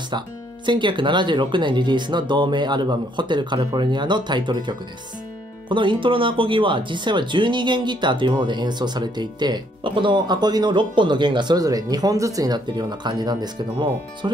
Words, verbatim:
した。せんきゅうひゃくななじゅうろくねんリリースの同名アルバムホテルカリフォルニアのタイトル曲です。このイントロのアコギは実際はじゅうにげんギターというもので演奏されていて、このアコギのろっぽんの弦がそれぞれにほんずつになっているような感じなんですけども、それ